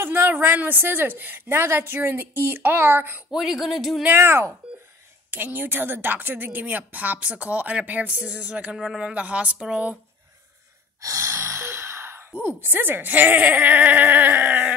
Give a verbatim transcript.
have now ran with scissors. Now that you're in the E R, what are you gonna do now? Can you tell the doctor to give me a popsicle and a pair of scissors so I can run around the hospital? Ooh, scissors.